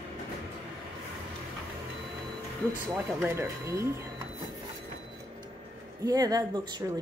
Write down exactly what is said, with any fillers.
Looks like a letter E. Yeah, that looks really